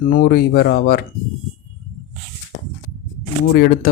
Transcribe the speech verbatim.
நூறு இவர் ஆவார். நூறு எடுத்த